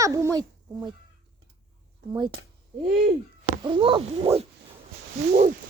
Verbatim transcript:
Bumay, bumay, bumay. Hey, bumay, bumay, bumay.